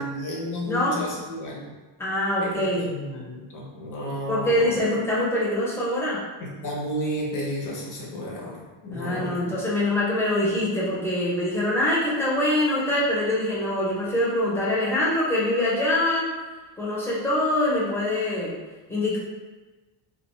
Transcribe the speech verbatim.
Él no mucho ¿No? así, bueno, Ah, es que okey. no, Porque no dicen: "Está muy peligroso ahora". está muy peligroso ese lugar ahora. Ah, no, No, entonces menos mal que me lo dijiste, porque me dijeron: "Ay, que está bueno y tal", pero yo dije: "No, yo prefiero preguntarle a Alejandro, que él vive allá, conoce todo y me puede indicar